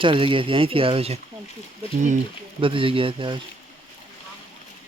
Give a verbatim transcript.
ચાર જગ્યાએથી અહીંથી આવે છે હમ બધી જગ્યાએથી આવે છે